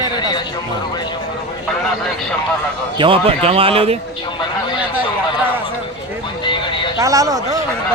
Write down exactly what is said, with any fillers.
केव्हा केव्हा आले होते? काल आलो होतो.